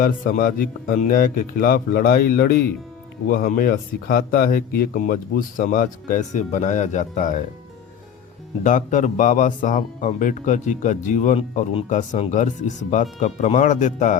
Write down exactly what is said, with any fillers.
सामाजिक अन्याय के खिलाफ लड़ाई लड़ी, वह हमें सिखाता है कि एक मजबूत समाज कैसे बनाया जाता है। डॉक्टर बाबा साहब अम्बेडकर जी का जीवन और उनका संघर्ष इस बात का प्रमाण देता है।